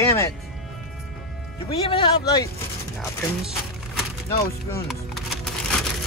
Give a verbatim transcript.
Damn it. Do we even have, like... napkins? No, spoons.